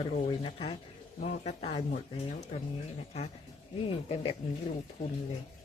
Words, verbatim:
โรยนะคะหม้อก็ตายหมดแล้วตอนนี้นะคะนี่เป็นแบบนี้รูพุนเลย